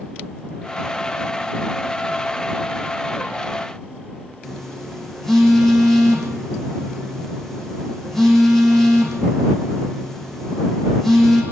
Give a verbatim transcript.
(no speech)